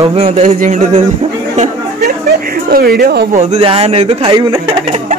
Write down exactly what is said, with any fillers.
मत चिमटे तो वीडियो हम बहुत जहाँ नहीं तो खाइबू ना।